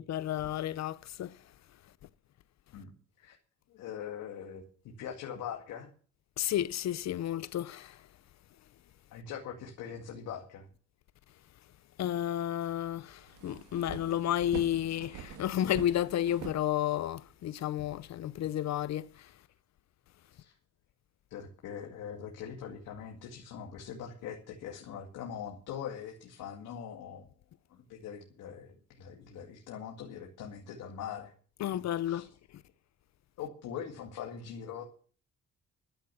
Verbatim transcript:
per relax. Mm. Eh, ti piace la barca? Sì, sì, sì, molto. Hai già qualche esperienza di barca? Eh, beh, non l'ho mai, non l'ho mai guidata io, però diciamo, cioè, ne ho prese varie. Perché, eh, perché lì praticamente ci sono queste barchette che escono al tramonto e ti fanno vedere il, il- il- il tramonto direttamente dal mare. Ah, bello. Oppure ti fanno fare il giro